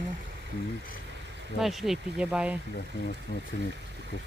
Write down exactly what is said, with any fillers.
Mm. No i szli, nie baje. Да, у нас на цене такой